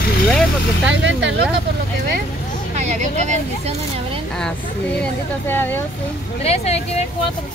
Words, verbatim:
Porque está Brenda loca por lo que ve. Ay, ya vio qué bendición, doña Brenda. Así. Sí, bendito sea Dios, sí. trece de aquí ve cuatro.